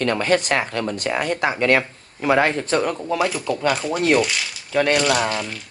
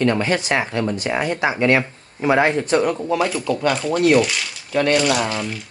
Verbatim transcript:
khi nào mà hết sạc thì mình sẽ hết tặng cho anh em. Nhưng mà đây thực sự nó cũng có mấy chục cục là không có nhiều, cho nên là